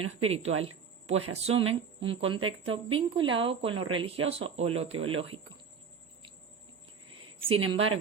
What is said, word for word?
espiritual, pues asumen un contexto vinculado con lo religioso o lo teológico. Sin embargo,